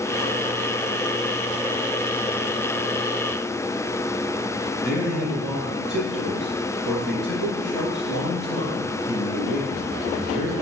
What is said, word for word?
There he walked on tiptoes, for if he took a short, small time, he might wait until